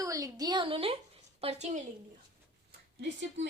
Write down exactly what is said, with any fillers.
वो लिख दिया उन्होंने, पर्ची में लिख दिया, रिसिप्ट में